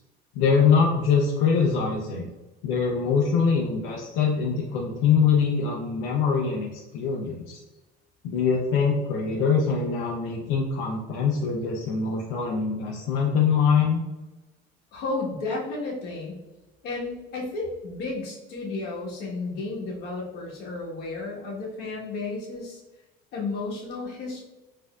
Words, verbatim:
They're not just criticizing, they're emotionally invested in the continuity of memory and experience. Do you think creators are now making contents with this emotional investment in mind? Oh, definitely. And I think big studios and game developers are aware of the fan base's emotional history.